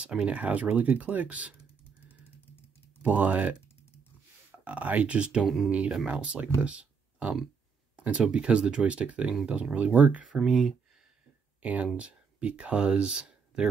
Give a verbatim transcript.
I mean, it has really good clicks, but I just don't need a mouse like this. Um, and so because the joystick thing doesn't really work for me, and because